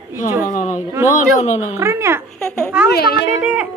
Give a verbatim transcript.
Hijau. No, no, no, no, no, no, no, no. Keren ya? Awas tangan Dede.